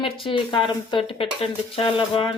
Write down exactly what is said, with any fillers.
మిర్చి కారంతో పెట్టండి, చాలా బాగుంటుంది.